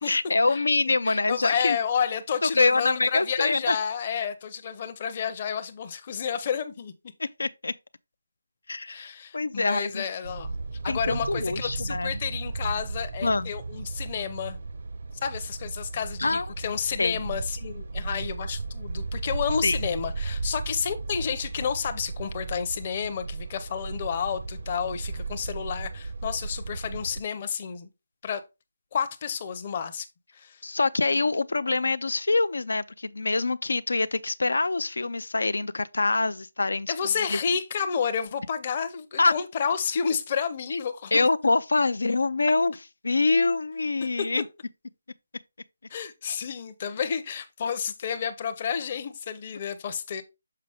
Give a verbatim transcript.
É o mínimo, né? Eu, é, olha, tô te levando pra viajar. É, tô te levando pra viajar. Eu acho bom você cozinhar pra mim. Pois é. Mas é, não. Agora, uma coisa que eu super teria em casa é ah. ter um cinema. Sabe essas coisas, as casas de rico ah, que tem um cinema, assim? Ai, eu acho tudo. Porque eu amo sim. cinema. Só que sempre tem gente que não sabe se comportar em cinema, que fica falando alto e tal, e fica com celular. Nossa, eu super faria um cinema, assim, pra quatro pessoas no máximo. Só que aí o, o problema é dos filmes, né? Porque mesmo que tu ia ter que esperar os filmes saírem do cartaz, estarem... Eu vou ser rica, amor. Eu vou pagar, ah. comprar os filmes pra mim. Vou... Eu vou fazer o meu filme. Sim, também posso ter a minha própria agência ali, né? Posso ter